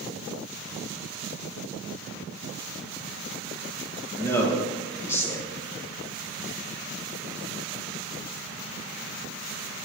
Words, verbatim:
No, he said.